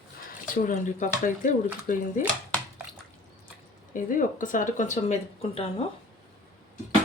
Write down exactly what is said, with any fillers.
చూడండి పప్పు అయితే ఉడికిపోయింది. ఇది ఒక్కసారి కొంచెం మెదుపుకుంటాను.